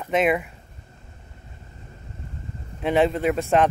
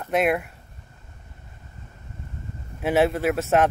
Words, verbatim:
there and over there beside